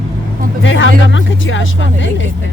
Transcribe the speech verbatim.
Դե հանգամանքը չի աշխատել այստեղ։